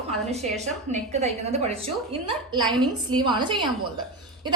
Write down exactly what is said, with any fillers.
അതിനുശേഷം നെക്ക് തയ്ക്കുന്നത് പഠിച്ചു. ഇന്ന് ലൈനിങ് സ്ലീവ് ആണ് ചെയ്യാൻ പോകുന്നത്.